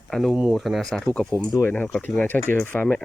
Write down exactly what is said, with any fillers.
อนุโมทนาสาธุกับผมด้วยนะครับกับทีมงานช่างเจไฟฟ้าแม่